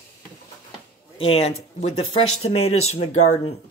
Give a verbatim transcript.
And with the fresh tomatoes from the garden,